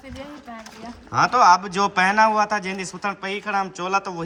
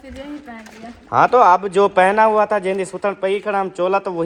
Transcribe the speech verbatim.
हाँ तो अब जो पहना हुआ था जेंदी सुथन पई खड़ा हम चोला तो वही